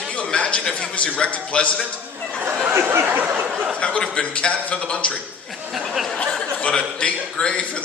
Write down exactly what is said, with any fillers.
Can you imagine if he was elected president? That would have been cat for the country. But a date gray for the